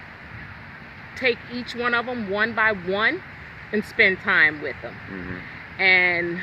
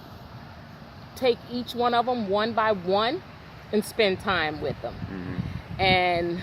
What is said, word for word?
take each one of them one by one and spend time with them. Mm-hmm. And